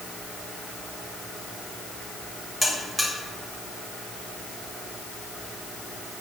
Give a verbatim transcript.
(no speech)